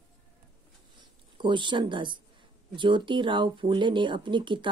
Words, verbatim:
Question दस। ज्योतिराव फूले ने अपनी किताब